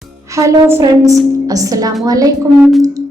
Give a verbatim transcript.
Hello friends, അസ്സലാമു അലൈക്കും.